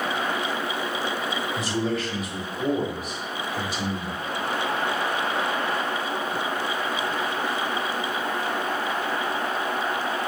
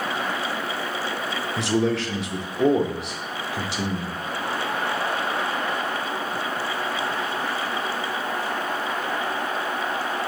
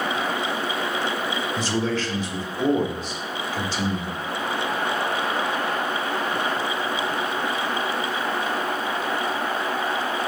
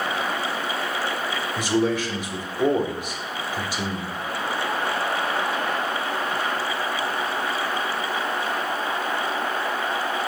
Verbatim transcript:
His relations with boys continue.